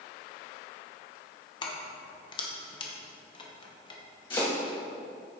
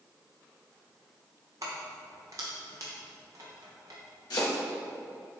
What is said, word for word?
(no speech)